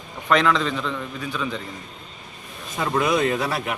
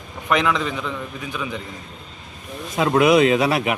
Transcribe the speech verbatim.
Fine అనేది విధించడం జరిగింది. సార్ ఇప్పుడు ఏదైనా